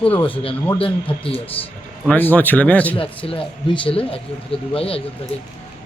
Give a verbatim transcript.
ষোলো বছর কেন, মোর দেন থার্টি ইয়ার্স। ওনার কি কোনো ছেলে মেয়ে আছে? ছেলে, দুই ছেলে, একজন থেকে দুবাই, একজন থেকে